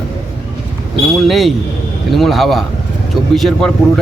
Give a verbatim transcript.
তৃণমূল নেই, তৃণমূল হাওয়া, চব্বিশের পর পুরোটা